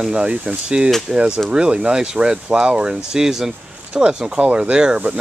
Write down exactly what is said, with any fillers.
And uh, you can see it has a really nice red flower in season. Still have some color there, but